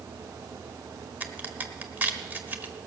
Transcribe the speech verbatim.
(no speech)